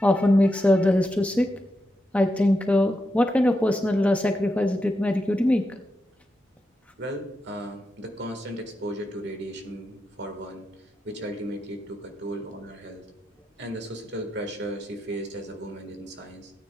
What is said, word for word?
often makes uh, the history sick. I think, uh, what kind of personal uh, sacrifice did Marie Curie make? Well, uh, the constant exposure to radiation, for one, which ultimately took a toll on her health, and the societal pressure she faced as a woman in science.